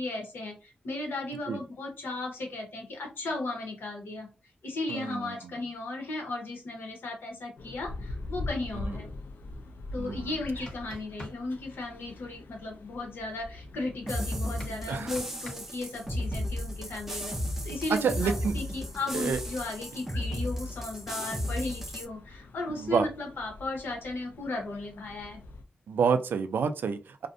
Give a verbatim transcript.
ये ऐसे हैं। मेरे दादी-बाबा जी। बहुत चाव से कहते हैं कि अच्छा हुआ मैं निकाल दिया, इसीलिए हम आज हाँ। कहीं और हैं और जिसने मेरे साथ ऐसा किया, वो कहीं और है। हाँ। तो ये हाँ, उनकी अच्छा। कहानी रही है। उनकी फैमिली थोड़ी मतलब बहुत ज़्यादा क्रिटिकल थी, बहुत ज़्यादा नोक-टोक ये सब चीज़ें थी उनकी फैमिली में। तो इसीलिए अच्छा वो चाहती लेकिन थी कि अब अ, उनकी जो आगे की पीढ़ी हो वो समझदार, पढ़ी-लिखी हो और उसमें वाह! मतलब पापा और चाचा ने पूरा रोल निभाया है। बहुत सही, बहुत सही। अ